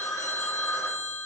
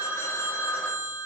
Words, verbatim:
(no speech)